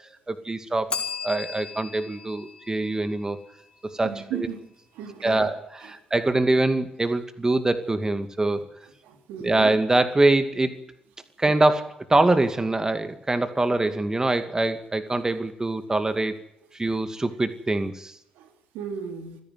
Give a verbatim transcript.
uh, please stop, i i can't able to hear you anymore. So such ways, yeah, I couldn't even able to do that to him. So yeah, in that way it, it kind of toleration, I kind of toleration, you know, I, I i can't able to tolerate few stupid things. Hmm.